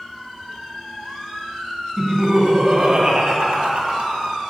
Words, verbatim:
(no speech)